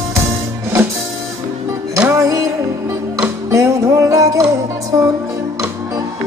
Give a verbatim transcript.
아이를 내어놓으려겠던